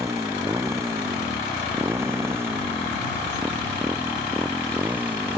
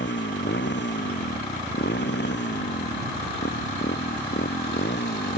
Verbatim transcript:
(no speech)